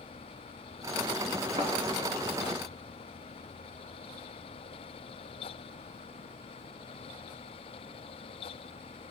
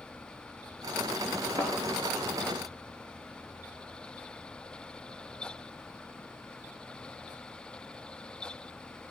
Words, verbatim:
(no speech)